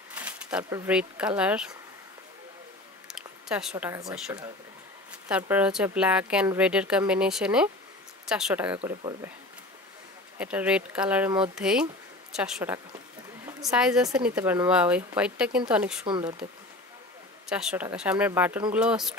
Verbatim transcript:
তারপর red colour চারশো টাকা করে, তারপর হচ্ছে ব্ল্যাক অ্যান্ড রেডের কম্বিনেশনে চারশো টাকা করে পড়বে। এটা রেড কালারের মধ্যেই চারশো টাকা, সাইজ আছে নিতে পারেন। ওয়াও, এই হোয়াইটটা কিন্তু অনেক সুন্দর, দেখুন চারশো টাকা। সামনের বাটনগুলো